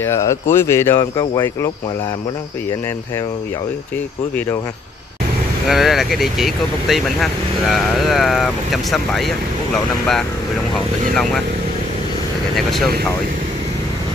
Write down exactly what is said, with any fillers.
Ở cuối video em có quay cái lúc mà làm của nó, quý vị anh em theo dõi phía cuối video ha. Đây là cái địa chỉ của công ty mình ha, là ở một trăm sáu mươi bảy quốc lộ năm mươi ba, Huyện Long Hồ, tỉnh Vĩnh Long ha. Đây là con số điện thoại.